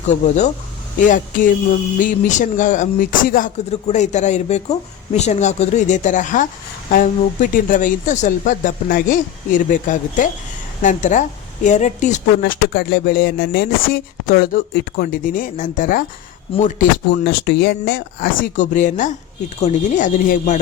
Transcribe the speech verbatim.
ಹಾಕೋಬೋದು. ಈ ಅಕ್ಕಿ ಮಿಷನ್ಗೆ ಮಿಕ್ಸಿಗೆ ಹಾಕಿದ್ರೂ ಕೂಡ ಈ ಥರ ಇರಬೇಕು, ಮಿಷನ್ಗೆ ಹಾಕಿದ್ರೂ ಇದೇ ತರಹ ಉಪ್ಪಿಟ್ಟಿನ ರವೆಗಿಂತ ಸ್ವಲ್ಪ ದಪ್ಪನಾಗಿ ಇರಬೇಕಾಗುತ್ತೆ. ನಂತರ ಎರಡು ಟೀ ಸ್ಪೂನ್ನಷ್ಟು ಕಡಲೆಬೇಳೆಯನ್ನು ನೆನೆಸಿ ತೊಳೆದು ಇಟ್ಕೊಂಡಿದ್ದೀನಿ. ನಂತರ ಮೂರು ಟೀ ಸ್ಪೂನ್ನಷ್ಟು ಎಣ್ಣೆ, ಹಸಿ ಕೊಬ್ಬರಿಯನ್ನು ಇಟ್ಕೊಂಡಿದ್ದೀನಿ. ಅದನ್ನು ಹೇಗೆ ಮಾಡೋದು